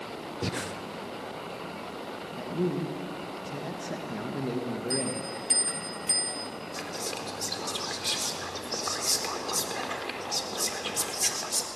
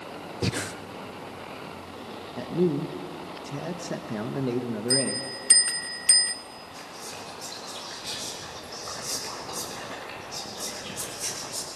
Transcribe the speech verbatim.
At noon, Tad sat down and ate another egg.